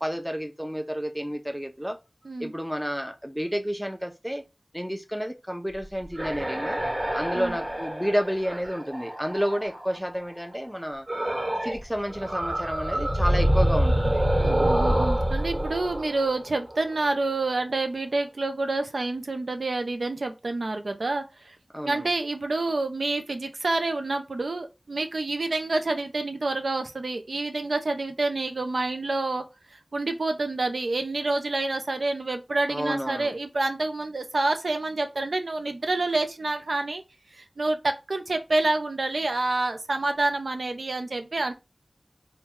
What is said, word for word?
పదో తరగతి, తొమ్మిదో తరగతి, ఎనిమిదో తరగతిలో హ్మ్. ఇప్పుడు మన బీటెక్ విషయానికొస్తే నేను తీసుకున్నది కంప్యూటర్ సైన్స్ ఇంజినీరింగ్. అందులో హ్మ్. నాకు బీడబ్ల్యూ అనేది ఉంటుంది. అందులో గూడా ఎక్కువ శాతం ఏంటంటే మన ఫిజిక్స్ సంబంధించిన సమాచారం అనేది చాలా ఎక్కువగా ఉంటుంది. హుహుహు. అంటే ఇప్పుడు మీరు చెప్తున్నారు అంటే బీటెక్‌లో కూడా సైన్స్ ఉంటది అది ఇది అని చెప్తున్నారు కదా! అంటే అవునవును. ఇప్పుడు మీ ఫిజిక్స్ సారే ఉన్నప్పుడు మీకు ఈ విధంగా చదివితే నీకు త్వరగా వస్తది. ఈ విధంగా చదివితే నీకు మైండ్‌లో ఉండిపోతుందది. ఎన్ని రోజులైనా సరే నువ్వెప్పుడు అడిగినా సరే అవునవును. ఇప్పుడు అంతకుముందు సార్స్ ఏమని చెప్తారంటే నువ్వు నిద్రలో లేచినా కానీ నువ్వు టక్కున చెప్పేలాగుండాలి ఆ సమాధానం అనేది అని చెప్పి అన్